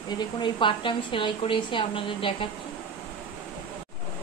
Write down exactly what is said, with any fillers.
এই দেখুন এই পাটটা আমি সেলাই করে এসে আপনাদের দেখাচ্ছি।